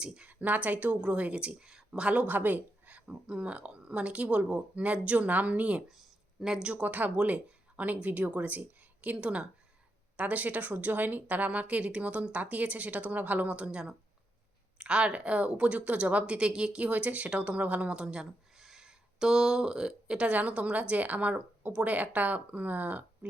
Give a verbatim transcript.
না চাইতেও উগ্র হয়ে গেছি। ভালোভাবে মানে কি বলবো, ন্যায্য নাম নিয়ে ন্যায্য কথা বলে অনেক ভিডিও করেছি, কিন্তু না, তাদের সেটা সহ্য হয়নি। তারা আমাকে রীতিমতন তাতিয়েছে, সেটা তোমরা ভালো মতন জানো। আর উপযুক্ত জবাব দিতে গিয়ে কি হয়েছে সেটাও তোমরা ভালো মতন জানো। তো এটা জানো তোমরা যে আমার উপরে একটা